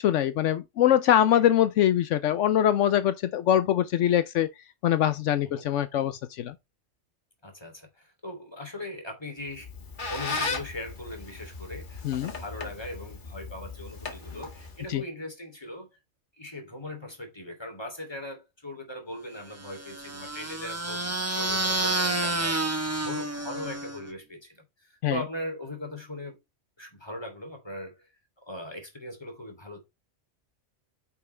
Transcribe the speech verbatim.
নাই। মানে মনে হচ্ছে আমাদের মধ্যে এই বিষয়টা। অন্যরা মজা করছে, তা গল্প করছে রিল্যাক্সে মানে বাস জার্নি করছে এমন একটা অবস্থা ছিল। আচ্ছা, আচ্ছা। তো আসলে আপনি যে অনুভূতিগুলো শেয়ার করলেন বিশেষ করে হুম, আপনার ভালো লাগা এবং ভয় পাওয়ার যে অনুভূতিগুলো, এটা জি, খুবই ইন্টারেস্টিং ছিল ইসে ভ্রমণের পার্সপেক্টিভ এ। কারণ বাসে যারা চড়বে তারা বলবে না আমরা ভয় পেয়েছি বা ট্রেনে যারা ব চড়বে তারা বলবে না যে আমরা ঘোর ঘরোয়া একটা পরিবেশ পেয়েছিলাম। তো হ্যাঁ, আপনার অভিজ্ঞতা শুনে স ভালো লাগলো। আপনার আ এক্সপেরিয়েন্স গুলো খুবই ভালো